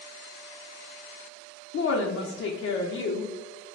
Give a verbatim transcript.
Moreland must take care of you.